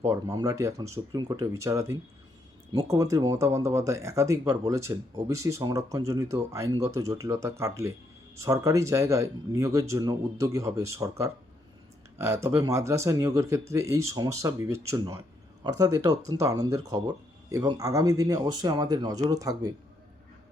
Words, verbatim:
পর মামলাটি এখন সুপ্রিম কোর্টে বিচারাধীন। মুখ্যমন্ত্রী মমতা বন্দ্যোপাধ্যায় একাধিকবার বলেছেন, ওবিসি সংরক্ষণজনিত আইনগত জটিলতা কাটলে সরকারি জায়গায় নিয়োগের জন্য উদ্যোগী হবে সরকার। তবে মাদ্রাসা নিয়োগের ক্ষেত্রে এই সমস্যা বিবেচ্য নয়, অর্থাৎ এটা অত্যন্ত আনন্দের খবর এবং আগামী দিনে অবশ্যই আমাদের নজরও থাকবে